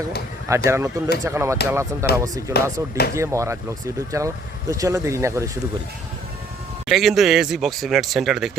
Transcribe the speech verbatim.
আর যারা নতুন রয়েছে এখন আমার চ্যানেল আছেন তারা অবশ্যই চলে আসো ডিজে মহারাজ ব্লগস ইউটিউব চ্যানেল। তো চলো দেরি না করে শুরু করি। এটা কিন্তু এএসি বক্স সেমিনার সেন্টার দেখতে